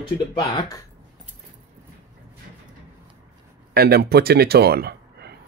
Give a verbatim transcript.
to the back and then putting it on.